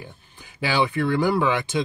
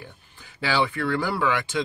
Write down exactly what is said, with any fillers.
here. Now, if you remember, I took